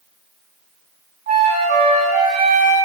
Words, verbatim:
(no speech)